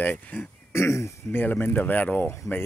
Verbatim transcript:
Mere eller mindre hvert år med